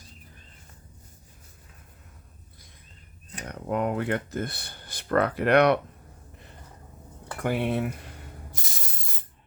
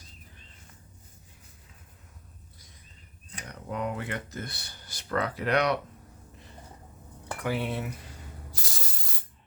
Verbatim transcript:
Uh, while we got this sprocket out, clean